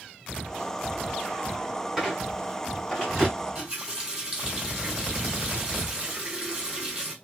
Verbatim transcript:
(no speech)